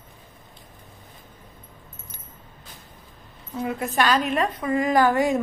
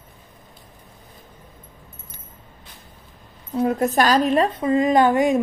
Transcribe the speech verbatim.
உங்களுக்கு சாரியில் ஃபுல்லாகவே இது